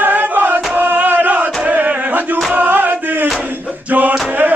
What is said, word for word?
बाजारा दे हंजुआ दी जोड़े